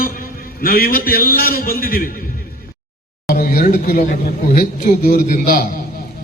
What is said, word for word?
ನಾವು ಇವತ್ತು ಎಲ್ಲರೂ ಬಂದಿದ್ದೀವಿ. ಎರಡು ಕಿಲೋಮೀಟರ್ಗೂ ಹೆಚ್ಚು ದೂರದಿಂದ